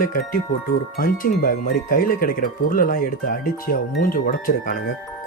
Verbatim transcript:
கட்டி போட்டு ஒரு பஞ்சிங் பேக் மாதிரி கையில் கிடைக்கிற பொருளெல்லாம் எடுத்து அடித்து அவன் மூஞ்சி உடச்சிருக்கானுங்க.